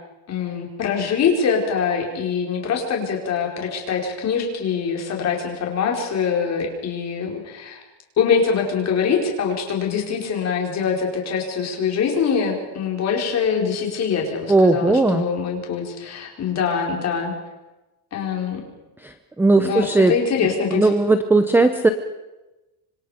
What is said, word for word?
м, прожить это и не просто где-то прочитать в книжке и собрать информацию и уметь об этом говорить, а вот чтобы действительно сделать это частью своей жизни, м, больше десяти лет, я бы сказала, Ого! что мой путь. Да, да. Эм, Ну, вот это слушай, интересный путь. ну вот получается